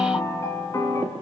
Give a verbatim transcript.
(no speech)